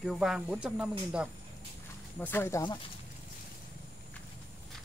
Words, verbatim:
Kiều vàng bốn trăm năm mươi nghìn đồng. Mà xoay tám ạ.